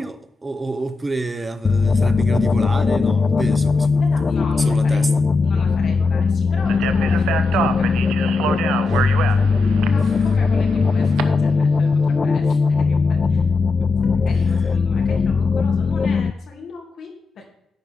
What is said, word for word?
O- o- oppure eh, sarebbe in grado di volare? No, non penso a questo punto. No, non Solo la la farei, testa. non la farei volare, sì, però The deputies backed off. I need you to slow down. Where are you at? vabbè, volendo come sostanzialmente potrebbe essere carino secondo me, carino, coccoloso, non è, sono innocui, per-